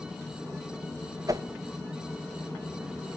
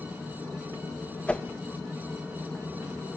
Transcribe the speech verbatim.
(no speech)